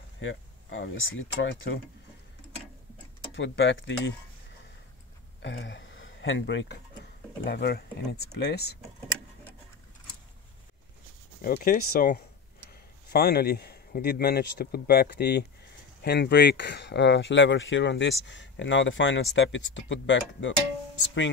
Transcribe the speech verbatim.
here obviously try to put back the uh, handbrake lever in its place. Okay, so finally we did manage to put back the handbrake uh, lever here on this, and now the final step is to put back the spring